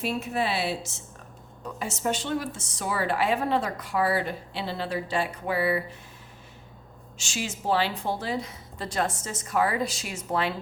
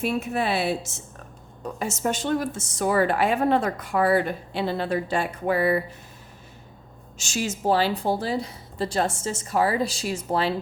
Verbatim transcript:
think that, especially with the sword, I have another card in another deck where she's blindfolded, the Justice card, she's blind